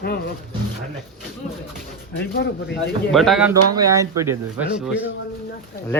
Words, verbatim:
બટાકા ડોંગળી આ જ પડી દો પછી